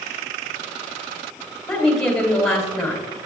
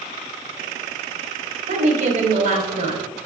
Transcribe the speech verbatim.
Let me give him the last nine.